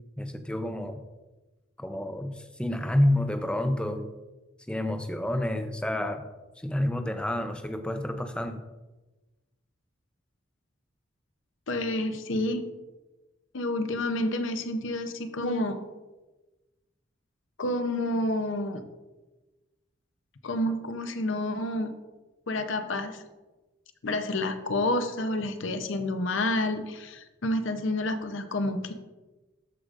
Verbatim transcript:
Me sentí como, como sin ánimo de pronto, sin emociones, o sea, sin ánimos de nada, no sé qué puede estar pasando. Pues sí, eh, últimamente me he sentido así como, como, como, como si no fuera capaz para hacer las cosas o las estoy haciendo mal, no me están saliendo las cosas como quiero.